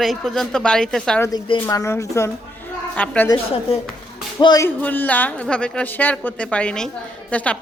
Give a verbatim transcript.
এই পর্যন্ত বাড়িতে চারদিক দিয়ে মানুষজন, আপনাদের সাথে হই হুল্লা এভাবে করে শেয়ার করতে পারিনি। জাস্ট